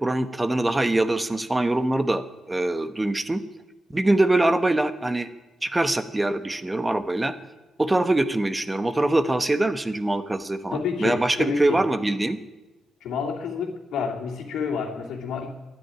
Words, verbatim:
buranın tadını daha iyi alırsınız falan yorumları da e, duymuştum. Bir günde böyle arabayla hani çıkarsak diye düşünüyorum arabayla. O tarafa götürmeyi düşünüyorum. O tarafı da tavsiye eder misin Cumalı Kazlı'yı falan? Tabii ki, Veya başka bir tabii köy var ki. mı bildiğin? Cumalı Kızlık var, Misiköy var. Mesela Cuma